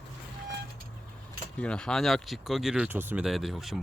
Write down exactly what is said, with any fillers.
여기는 한약 찌꺼기를 줬습니다. 애들이 혹시